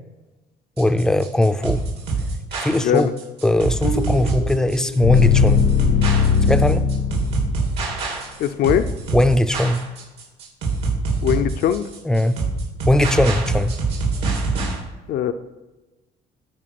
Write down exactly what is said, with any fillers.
والكونغ فو. في اسلوب جامد. اسلوب في الكونغ فو كده اسمه وانج تشون، سمعت عنه؟ اسمه ايه؟ وانج تشون. وينج تشونج. مم. وانج تشون تشون. آه.